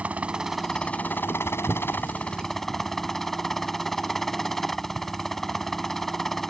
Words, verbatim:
(no speech)